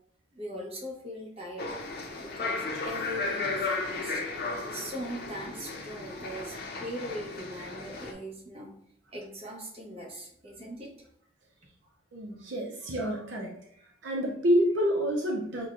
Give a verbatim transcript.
We also feel tired because everything is fast. So that's true. The speed we demand is now exhausting us, isn't it? Yes, you're correct. And the people also do,